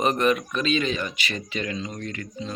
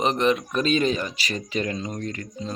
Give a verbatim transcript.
પગાર કરી રહ્યા છે અત્યારે નવી રીતના